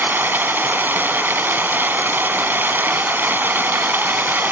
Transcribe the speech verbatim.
(no speech)